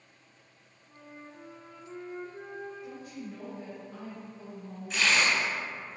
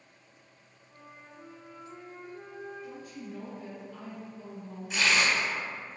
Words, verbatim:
Don't you know that I am on my way?